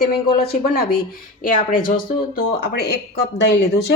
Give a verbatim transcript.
Mango લચ્છી બનાવી એ આપણે જોશું. તો આપણે એક કપ દહીં લીધું છે.